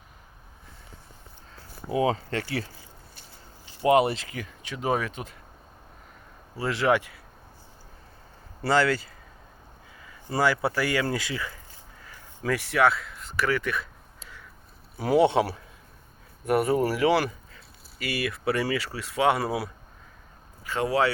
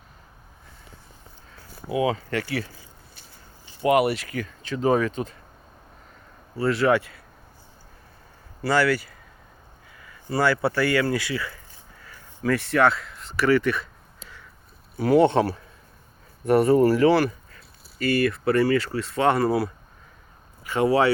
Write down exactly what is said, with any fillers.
О, які палички чудові тут лежать. Навіть в найпотаємніших місцях, скритих мохом, зазулен льон і в перемішку із фагнумом ховають